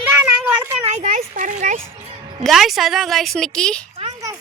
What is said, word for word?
நாங்க வளர்த்த நாய் गाइस பாருங்க गाइस गाइस அதான் गाइस நிக்கி